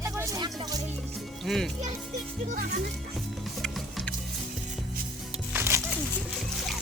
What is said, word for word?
হুম